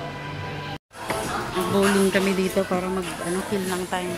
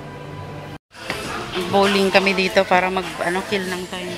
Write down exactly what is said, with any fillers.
Bowling kami dito para mag ano, kill ng time.